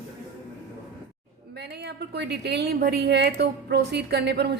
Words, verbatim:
मैंने यहाँ पर कोई डिटेल नहीं भरी है, तो प्रोसीड करने पर मुझे